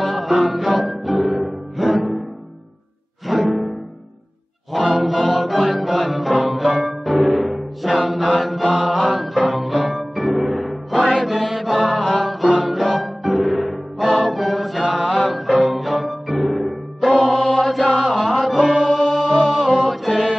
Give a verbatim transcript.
黄油，哼哼，黄河滚滚长流，向南方长流，快地方长流，报故乡长流，多加多。